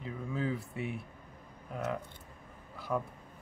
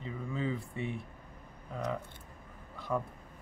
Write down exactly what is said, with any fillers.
you remove the uh, hub